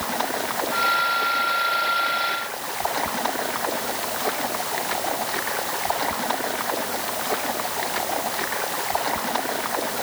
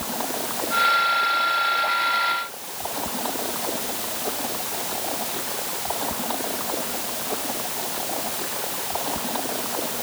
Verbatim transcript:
(no speech)